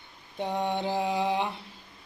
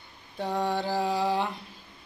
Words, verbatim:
तर